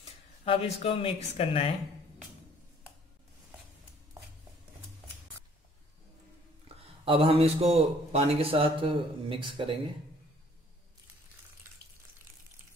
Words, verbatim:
अब इसको मिक्स करना है। अब हम इसको पानी के साथ मिक्स करेंगे।